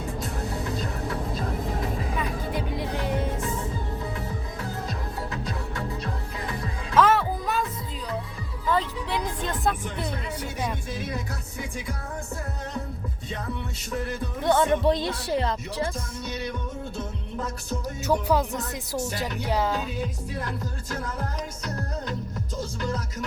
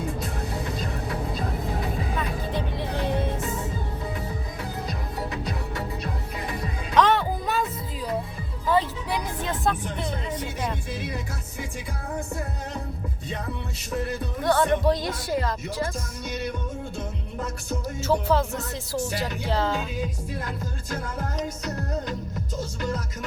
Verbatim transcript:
Hah, gidebiliriz. Aa, olmaz diyor. Aa, gitmemiz yasaktır. Şaka yaptım. Burada arabayı şey yapacağız. Çok fazla ses olacak ya.